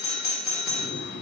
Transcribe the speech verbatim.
(no speech)